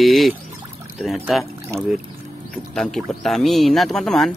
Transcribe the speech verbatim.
Eh, ternyata mobil tangki Pertamina teman-teman.